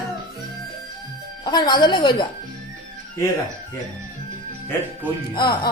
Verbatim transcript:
ওখানে মাজলে গইবা হেরা হেরা হেড পলি